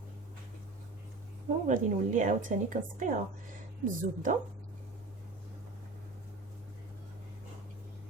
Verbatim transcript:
وغادي نولي عاوتاني كنسقيها بالزبده.